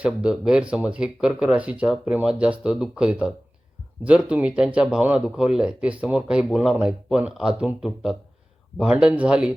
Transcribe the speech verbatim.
शब्द, गैरसमज हे कर्क राशीच्या प्रेमात जास्त दुःख देतात. जर तुम्ही त्यांच्या भावना दुखावलेल्या आहेत, ते समोर काही बोलणार नाहीत पण आतून तुटतात. भांडण झाली